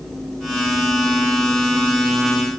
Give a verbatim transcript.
(no speech)